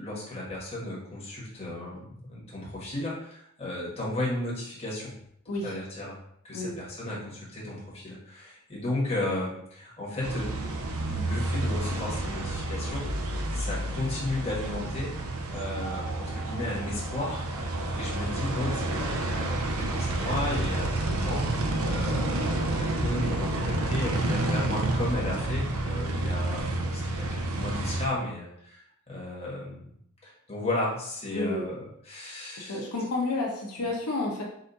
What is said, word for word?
Lorsque la personne, heu, consulte, hem, ton profil, heu, t'envoie une notification pour Oui. t'avertir que cette Oui. personne a consulté ton profil et donc heu, en fait, heu, le fait de recevoir ces notifications, ça continue d'alimenter, heu, entre guillemets «un espoir» et je me dis: «Bon, c'est c'est moi et heu, finalement, heu, peut me recontacter, revenir vers moi comme elle a fait, heu, il y a bon, c'était il y a quelques mois de cela mais heu, hem, donc voilà, c'est, Oui, oui. heu» Je je comprends mieux la situation, en fait.